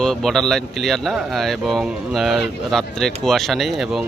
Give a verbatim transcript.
border line clear না এবং রাত্রে কুয়াশা নেই এবং